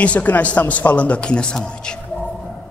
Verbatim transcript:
Isso é o que nós estamos falando aqui nessa noite.